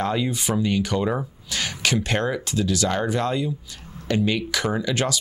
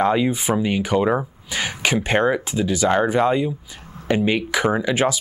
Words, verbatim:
value from the encoder, compare it to the desired value, and make current adjustments.